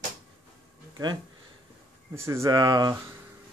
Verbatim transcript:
Okay, this is uh